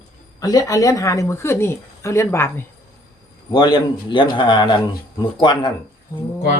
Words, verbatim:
เอาเลี้ยนเอาเลี้ยนหาในมือขึ้นนี่เอาเลี้ยนบาทนี่ว่าเลี้ยนเลี้ยนหานั่นมือก้อนนั่นก้อน